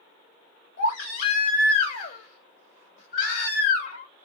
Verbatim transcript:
(no speech)